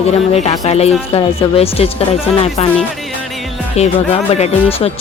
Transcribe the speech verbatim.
वगैरे मध्ये टाकायला यूज करायचं, वेस्टेज करायचं नाही पाणी. हे बघा बटाटे मी स्वच्छ